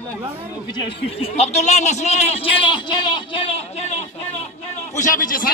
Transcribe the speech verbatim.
Abdullah Masnun, चलो चलो चलो चलो पूछा पीछे